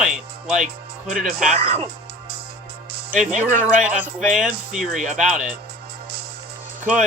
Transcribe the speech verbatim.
point, like, could it have happened? If you were to write a fan theory about it, could